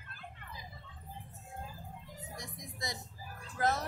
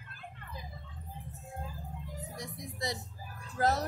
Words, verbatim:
So this is the drone.